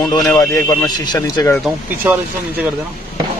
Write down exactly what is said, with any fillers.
होने वाली है। एक बार मैं शीशा नीचे कर देता हूँ, पीछे वाला शीशा नीचे कर देना।